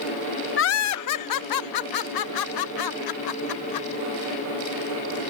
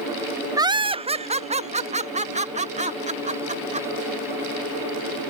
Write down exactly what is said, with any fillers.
(no speech)